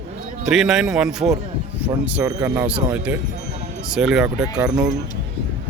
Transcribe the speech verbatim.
three nine one four funds ఎవరికన్నా అవసరం అయితే సేల్ కాకుంటే కర్నూలు